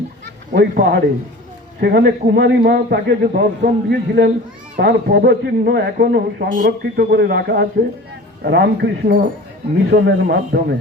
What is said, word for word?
ওই পাহাড়ে। সেখানে কুমারী মা তাকে যে দর্শন দিয়েছিলেন তার পদচিহ্ন এখনো সংরক্ষিত করে রাখা আছে রামকৃষ্ণ মিশনের মাধ্যমে।